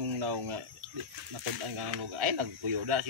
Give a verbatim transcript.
Nung naong napod ang kanang lugar ay nagpuyo da